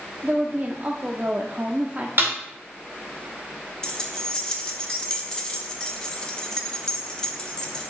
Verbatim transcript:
There would be an awful row at home if I...